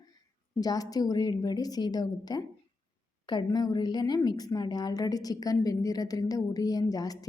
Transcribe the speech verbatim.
ಜಾಸ್ತಿ ಉರಿ ಇಡಬೇಡಿ, ಸೀದೋಗುತ್ತೆ. ಕಡಿಮೆ ಉರಿಲೇ ಮಿಕ್ಸ್ ಮಾಡಿ. ಆಲ್ರೆಡಿ ಚಿಕನ್ ಬೆಂದಿರೋದ್ರಿಂದ ಉರಿ ಏನು ಜಾಸ್ತಿ